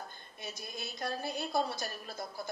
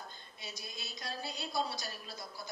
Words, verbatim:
যে এই কারণে এই কর্মচারীগুলো দক্ষতা